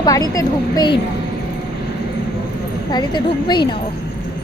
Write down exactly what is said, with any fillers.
বাড়িতে ঢুকবেই না, বাড়িতে ঢুকবেই না ও।